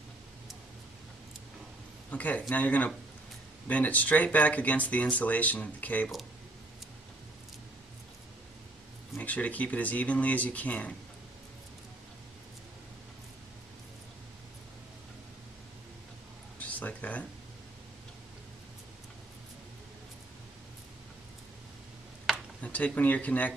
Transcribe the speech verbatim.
Okay, now you're going to bend it straight back against the insulation of the cable. Make sure to keep it as evenly as you can. Just like that. Now take one of your connectors